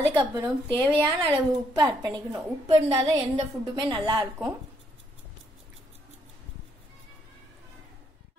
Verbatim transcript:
அதுக்கப்புறம் தேவையான அளவு உப்பு ஆட் பண்ணிக்கணும். உப்பு இருந்தால் தான் எந்த ஃபுட்டுமே நல்லா இருக்கும்.